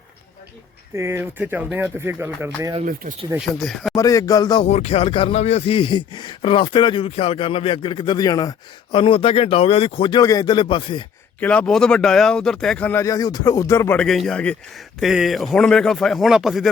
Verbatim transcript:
ਤੇ ਉੱਥੇ ਚੱਲਦੇ ਹਾਂ ਤੇ ਫਿਰ ਗੱਲ ਕਰਦੇ ਹਾਂ ਅਗਲੇ ਡੈਸਟੀਨੇਸ਼ਨ ਤੇ। ਮਾਰੇ ਇੱਕ ਗੱਲ ਦਾ ਹੋਰ ਖਿਆਲ ਕਰਨਾ ਵੀ ਅਸੀਂ ਰਸਤੇ ਦਾ ਜ਼ਰੂਰ ਖਿਆਲ ਕਰਨਾ ਵੀ ਅੱਗੇ ਕਿੱਧਰ ਜਾਣਾ। ਸਾਨੂੰ ਅੱਧਾ ਘੰਟਾ ਹੋ ਗਿਆ ਅਸੀਂ ਖੋਜਲ ਗਏ ਇੱਧਰਲੇ ਪਾਸੇ, ਕਿਲ੍ਹਾ ਬਹੁਤ ਵੱਡਾ ਆ, ਉਧਰ ਤਹਿਖਾਨਾ ਜਿਹਾ ਸੀ, ਉੱਧਰ ਉੱਧਰ ਵੜ ਗਏ ਜਾ ਕੇ। ਤੇ ਹੁਣ ਮੇਰੇ ਖਿਆਲ ਹੁਣ ਆਪਾਂ ਸਿੱਧੇ